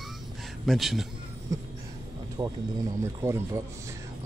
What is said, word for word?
mention I'm talking to them, I'm recording, but